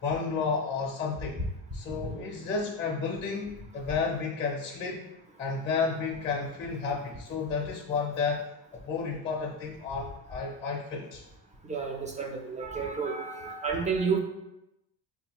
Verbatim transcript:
bungalow or something. So it's just a building where we can sleep and where we can feel happy. So that is what the more important thing on I, I felt. Yeah, understandable. Like you told, until you